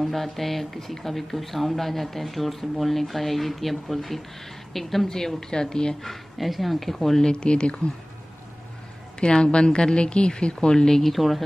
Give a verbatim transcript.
Sound आता है या किसी का भी कोई साउंड आ जाता है जोर से बोलने का या ये दिया बोल के एकदम से उठ जाती है, ऐसे आंखें खोल लेती है। देखो, फिर आंख बंद कर लेगी, फिर खोल लेगी, थोड़ा सा